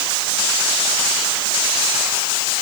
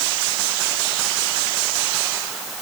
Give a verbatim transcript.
(no speech)